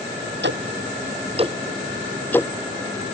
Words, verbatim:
(no speech)